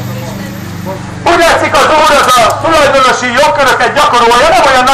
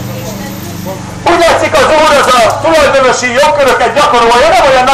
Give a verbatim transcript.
Úgy látszik az úr, az a tulajdonosi jogköröket gyakorolja, nem olyan